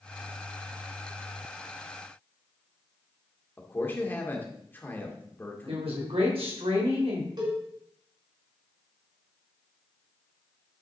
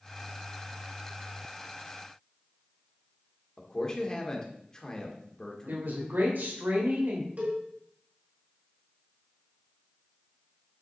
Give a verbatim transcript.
There was a great straining and